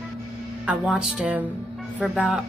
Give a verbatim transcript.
I watched him for about